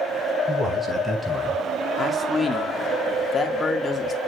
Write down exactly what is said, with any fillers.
He was at that time. Hi, Sweeney. That bird doesn't